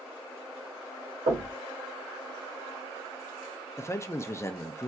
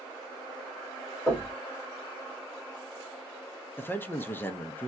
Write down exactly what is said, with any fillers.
The Frenchman's resentment grew